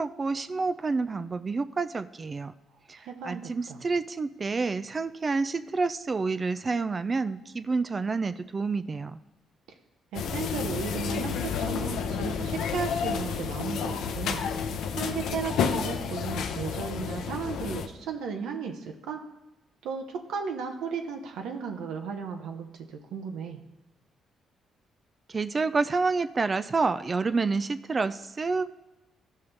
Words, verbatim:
하고 심호흡하는 방법이 효과적이에요. 아침 해봐야겠다. 스트레칭 때 상쾌한 시트러스 오일을 사용하면 기분 전환에도 도움이 돼요. 에센셜 오일을 생각보다 실패할 수 있는 게 많은 것 같고, 향기 테라피를 고르는 계절이나 상황들이 추천되는 향이 있을까? 또 촉감이나 소리 등 다른 감각을 활용한 방법들도 궁금해. 계절과 상황에 따라서 여름에는 시트러스,